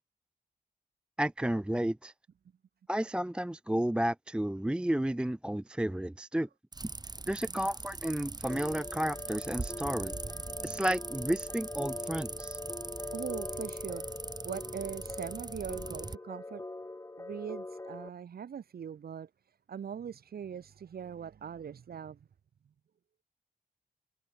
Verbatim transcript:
I can relate. I sometimes go back to rereading old favorites too. There's a comfort in familiar characters and story. It's like visiting old friends. Oh, for sure. What are some of your go-to comfort reads? I have a few, but I'm always curious to hear what others love.